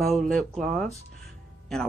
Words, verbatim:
lip gloss, and I